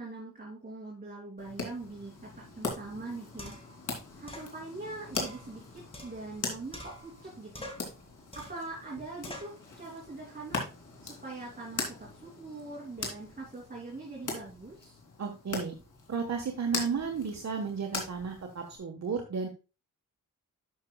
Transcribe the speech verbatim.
tanam kangkung belalu bayam di petak yang sama nih ya. Hasil paennya jadi sedikit dan daunnya kok pucet gitu. Apa ada gitu cara sederhana supaya tanah tetap subur dan hasil sayurnya jadi bagus? Oke, rotasi tanaman bisa menjaga tanah tetap subur dan